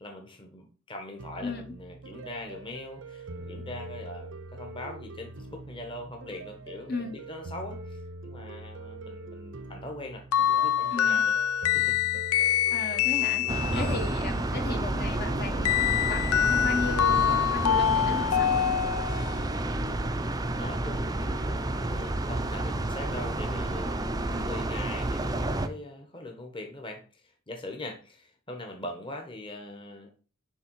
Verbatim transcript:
là mình cầm điện thoại là Ừm. mình kiểm tra Gmail, mình kiểm tra coi, ờ, có thông báo gì trên Facebook hay Zalo không liền đâu, kiểu, mình Ừm. biết nó xấu á, nhưng mà mình mình thành thói quen rồi, mình hông biết phải như thế nào Ừm. nữa. Ờ, thế hả? Thế thì, à, thế thì một ngày bạn dành khoảng bao nhiêu, ơ, bao nhiêu lâu để lướt mạng xã hội? Nói chung không trả lời chính xác đâu, tại vì tùy ngày, tùy cái, a, khối lượng công việc nữa bạn. Giả sử nha, hôm nào mình bận quá thì, ờ